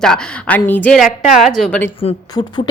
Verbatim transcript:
আর নিজের একটা মানে ফুটফুটে